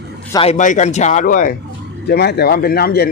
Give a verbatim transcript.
ใส่ใบกัญชาด้วยใช่ไหมแต่ว่าเป็นน้ำเย็น